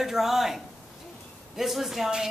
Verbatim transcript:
Drawing. This was donated.